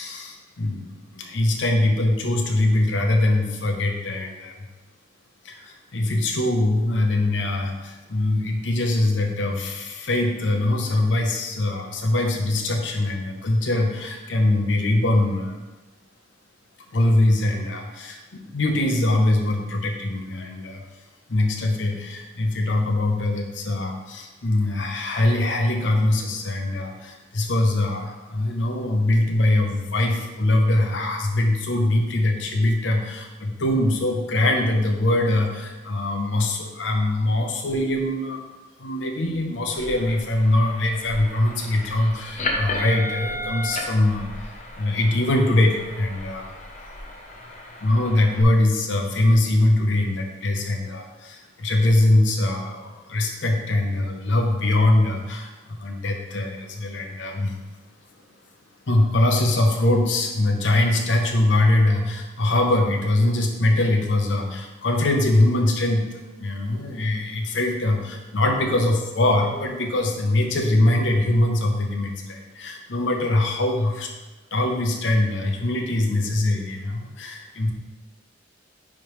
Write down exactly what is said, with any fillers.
Each time people chose to rebuild rather than forget. And uh, if it's true, uh, then uh, mm, it teaches us that uh, faith uh, no, survives uh, survives destruction, and uh, culture can be reborn uh, always. And uh, beauty is always worth protecting. And uh, next, if we, if we talk about uh, that's uh, mm, Hali- Halicarnassus, and uh, this was uh, you know built by a wife who loved her husband so deeply that she built a, a tomb so grand that the word uh, uh, maus- um, mausoleum, uh, maybe mausoleum, if I'm not if I'm pronouncing it wrong, uh, right, uh, comes from uh, it even today. And uh, no, that word is uh, famous even today in that place. And uh, it represents uh, respect and uh, love beyond uh, uh, death uh, as well. And um, uh, Colossus of Rhodes, the giant statue guarded uh, a harbor. It wasn't just metal; it was uh, confidence in human strength. You know, it felt uh, not because of war, but because the nature reminded humans of the limits. Right? No matter how tall we stand, uh, humility is necessary. You know,